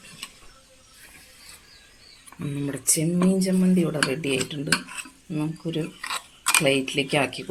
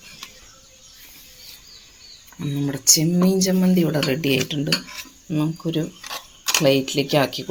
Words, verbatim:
നമ്മുടെ ചെമ്മീൻ ചമ്മന്തി ഇവിടെ റെഡി ആയിട്ടുണ്ട്. നമുക്കൊരു പ്ലേറ്റിലേക്ക് ആക്കി